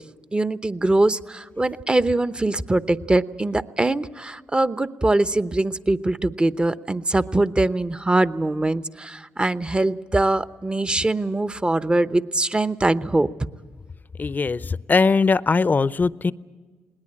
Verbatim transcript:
Unity grows when everyone feels protected. In the end, a good policy brings people together and support them in hard moments and help the nation move forward with strength and hope. Yes, and I also think